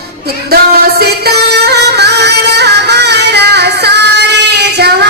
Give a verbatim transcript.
दोस्त